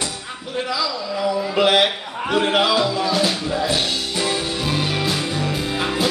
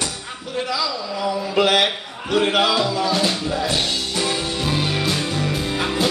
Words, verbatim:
I put it all on black, put it all on black.